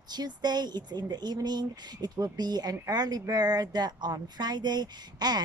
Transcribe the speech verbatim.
Tuesday, it's in the evening. It will be an early bird on Friday, and